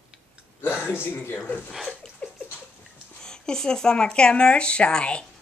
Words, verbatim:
I've seen the camera. He says I'm a camera shy.